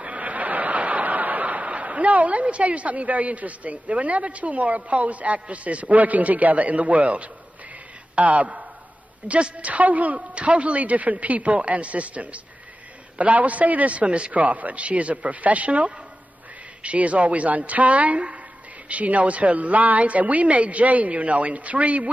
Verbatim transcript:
No, let me tell you something very interesting. There were never two more opposed actresses working together in the world. Uh, just total, totally different people and systems. But I will say this for Miss Crawford. She is a professional. She is always on time. She knows her lines. And we made Jane, you know, in three weeks.